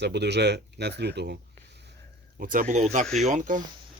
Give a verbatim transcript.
Це буде вже кінець лютого. Оце була одна клейонка.